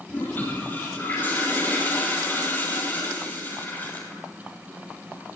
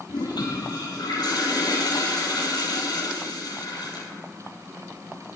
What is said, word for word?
(no speech)